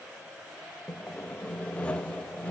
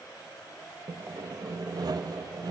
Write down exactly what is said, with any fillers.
(no speech)